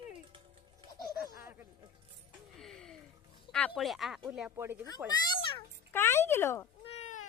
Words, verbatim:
आ पळे आ उल्या पडे जिबू पळे काय गेलो